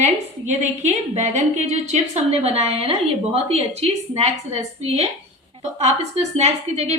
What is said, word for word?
Friends ये देखिए बैगन के जो चिप्स हमने बनाए हैं ना, ये बहुत ही अच्छी स्नैक्स रेसिपी है। तो आप इसको स्नैक्स की जगह